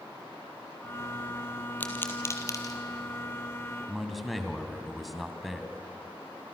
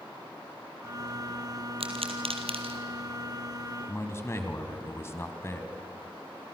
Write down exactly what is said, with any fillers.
Minus me, however, it was not there.